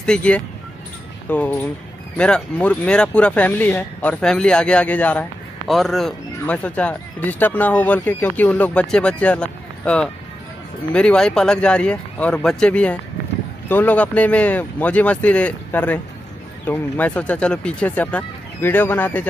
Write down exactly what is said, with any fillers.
किए तो मेरा मेरा पूरा फैमिली है और फैमिली आगे आगे जा रहा है और मैं सोचा डिस्टर्ब ना हो बोल के, क्योंकि उन लोग बच्चे बच्चे अलग आ, मेरी वाइफ अलग जा रही है और बच्चे भी हैं तो उन लोग अपने में मौजी मस्ती कर रहे हैं, तो मैं सोचा चलो पीछे से अपना वीडियो बनाते